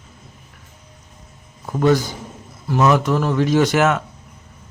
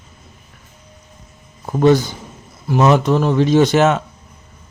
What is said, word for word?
ખૂબ જ મહત્ત્વનો વિડીયો છે આ,